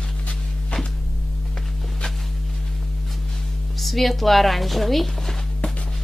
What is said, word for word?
светло-оранжевый,